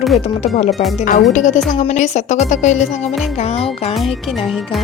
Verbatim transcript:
ହୁଏତ ମୋତେ ଭଲ ପାଆନ୍ତି। ଆଉ ଗୋଟେ କଥା ସାଙ୍ଗମାନେ, ସତ କଥା କହିଲେ ସାଙ୍ଗମାନେ, ଗାଁ ଆଉ ଗାଁ ହେଇକି ନାହିଁ, ଗାଁ